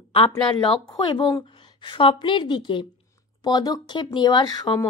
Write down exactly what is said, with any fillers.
আপনার লক্ষ্য এবং স্বপ্নের দিকে পদক্ষেপ নেওয়ার সময়।